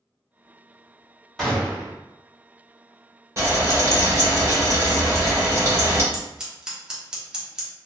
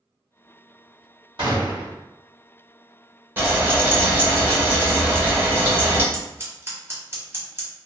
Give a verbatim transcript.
(no speech)